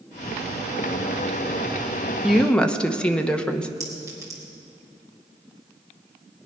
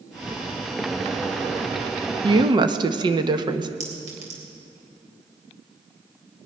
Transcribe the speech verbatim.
You must have seen a difference.